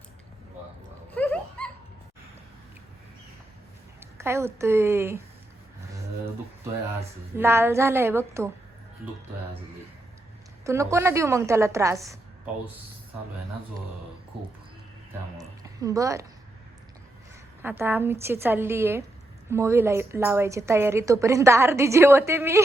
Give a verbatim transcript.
वा, वा, वा. काय होतंय? दुखतोय आज. लाल झालाय बघ तो. दुखतोय आज. तू नको ना देऊ मग त्याला त्रास. पाऊस चालू आहे ना जो खूप त्यामुळे. बर आता आमची चालली आहे मूवी लावायची तयारी. तोपर्यंत अर्धी जेवते मी.